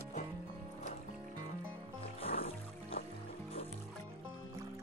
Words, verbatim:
(no speech)